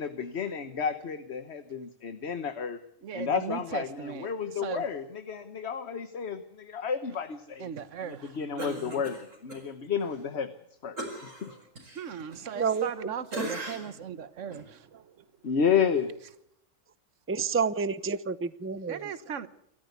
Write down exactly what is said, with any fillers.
In the beginning, God created the heavens and then the earth. Yeah, and that's why I'm Testament. like, man, where was the so, word? Nigga, nigga, all they say is, nigga, everybody says in the earth. In the beginning was the word. Nigga, the beginning was the heavens first. Hmm, so it started off with the heavens and the earth. Yeah. It's so many different beginnings. That is kind of,